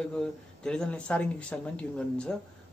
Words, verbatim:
धेरैजनाले सारङ्गी स्टाइलमा ट्युन गर्नुहुन्छ